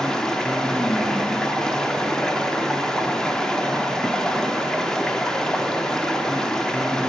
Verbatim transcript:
(no speech)